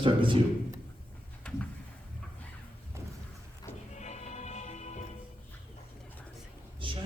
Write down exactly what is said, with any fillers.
整个酒。